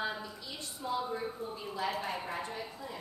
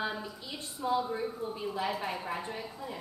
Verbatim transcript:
Um, each small group will be led by a graduate clinician.